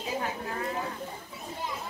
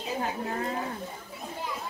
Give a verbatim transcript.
kế hoạch nó